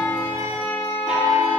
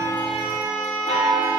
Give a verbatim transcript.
(no speech)